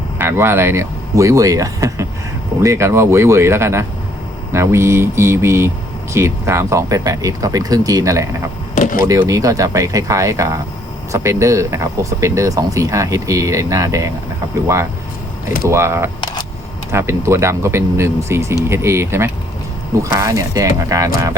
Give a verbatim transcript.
อ่านว่าอะไรเนี่ยเว่ยเว่ยอ่ะ ผมเรียกกันว่าเว่ยเว่ยแล้วกันนะนะ วี อี วี ขีด สามสองแปดแปด เอส ก็เป็นเครื่องจีนนั่นแหละนะครับโมเดลนี้ก็จะไปคล้ายๆกับสเปนเดอร์นะครับพวกสเปนเดอร์สองสี่ห้า เอช เอ ไอ้หน้าแดงนะครับหรือว่าไอ้ตัวถ้าเป็นตัวดำก็เป็นหนึ่งสี่สี่ เอช เอ ใช่ไหมลูกค้าเนี่ยแจ้งอาการมา